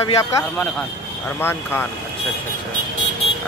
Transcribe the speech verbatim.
अभी आपका? अरमान खान। अरमान खान, अच्छा अच्छा अच्छा।